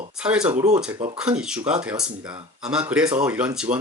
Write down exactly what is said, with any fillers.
사회적으로 제법 큰 이슈가 되었습니다. 아마 그래서 이런 지원